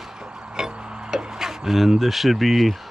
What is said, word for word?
And this should be